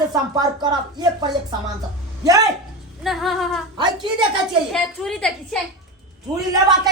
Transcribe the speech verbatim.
संपर्क कर एक पर एक सामान छ ये ना हां हां हां आई की देखा चाहिए चूड़ी देखी छै चूड़ी लेबा